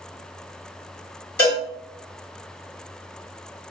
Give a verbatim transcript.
(no speech)